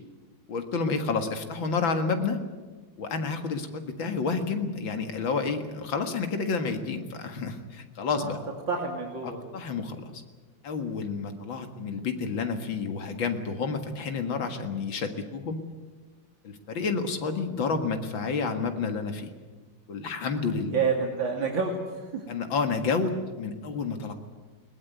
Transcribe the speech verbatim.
وقُلت لهم إيه خلاص افتحوا نار على المبنى وأنا هاخد الsquad بتاعي وأهجم، يعني اللي هو إيه، خلاص إحنا كده، كده ميتين ف خلاص بقى هتقتحم من جوّه. أقتحم وخلاص. أول ما طلعت من البيت اللي أنا فيه وهاجمت وهُم فاتحين النار عشان يشتتوهم، الفريق اللي قصادي ضرب مدفعية على المبنى اللي أنا فيه، والحمد لله. ياه! ده أنت نجوت. أنا آه نجوت من أول ما طلعت.